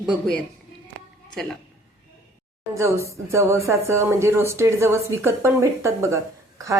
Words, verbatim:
बघूयात चला. जवस जवसाचं म्हणजे रोस्टेड जवस विकत पण भेटतात बघा. खा